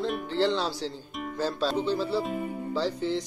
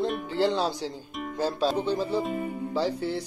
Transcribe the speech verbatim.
real नाम से नहीं, वैम्पायर को कोई मतलब बाय फेस